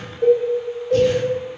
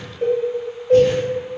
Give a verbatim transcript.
(no speech)